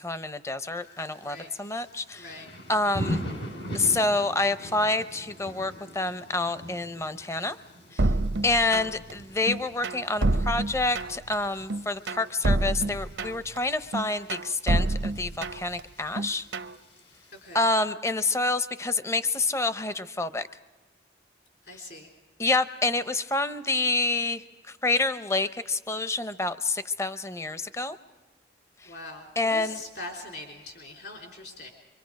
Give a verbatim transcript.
I'm in the desert. I don't love right. it so much. Right. Um, so I applied to go work with them out in Montana. And they were working on a project um, for the Park Service. They were, we were trying to find the extent of the volcanic ash okay. um, in the soils because it makes the soil hydrophobic. I see. Yep, and it was from the Crater Lake explosion about six thousand years ago. Wow, and that's fascinating to me. How interesting.